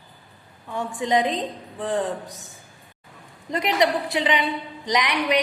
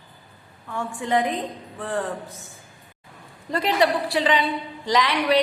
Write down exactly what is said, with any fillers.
Auxiliary verbs. Look at the book, children. Language.